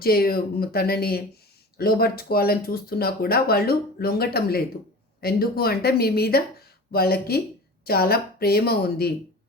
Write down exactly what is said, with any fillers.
చే తనని లోబర్చుకోవాలని చూస్తున్నా కూడా వాళ్ళు లొంగటం లేదు. ఎందుకు అంటే మీ మీద వాళ్ళకి చాలా ప్రేమ ఉంది.